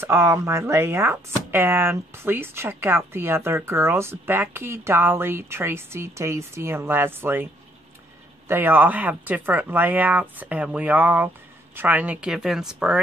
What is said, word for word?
all my layouts, and please check out the other girls, Becky, Dolly, Tracy, Daisy, and Leslie. They all have different layouts, and we all trying to give inspiration.